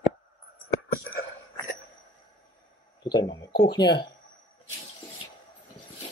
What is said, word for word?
Tutaj mamy kuchnię.